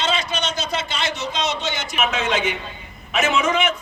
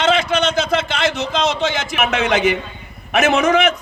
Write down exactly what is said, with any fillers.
महाराष्ट्राला त्याचा काय धोका होतो याची मांडावी लागेल. आणि म्हणूनच